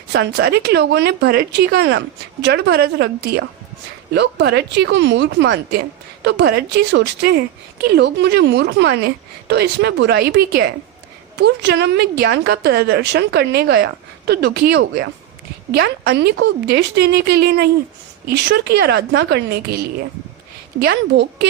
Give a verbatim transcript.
सांसारिक लोगों ने भरत जी का नाम जड़ भरत रख दिया। लोग भरत जी को मूर्ख मानते हैं, तो भरत जी सोचते हैं कि लोग मुझे मूर्ख माने तो इसमें बुराई भी क्या है। पूर्व जन्म में ज्ञान का प्रदर्शन करने गया तो दुखी हो गया। ज्ञान अन्य को उपदेश देने के लिए नहीं, ईश्वर की आराधना करने के लिए। ज्ञान भोग के